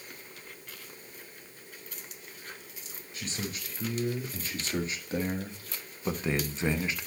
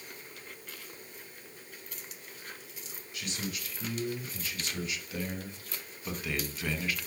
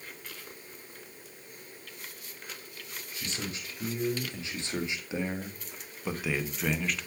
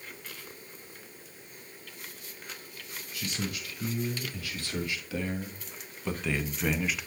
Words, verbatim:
She searched here and she searched there, but they had vanished